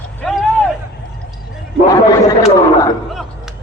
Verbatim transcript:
ముప్పై సెకండ్లు ఉన్నారు.